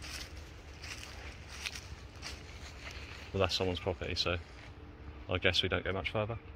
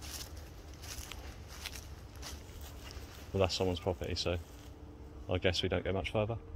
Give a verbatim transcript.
Well, that's someone's property, so I guess we don't go much further.